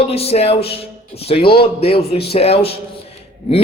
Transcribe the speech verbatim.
dos céus, o Senhor Deus dos céus,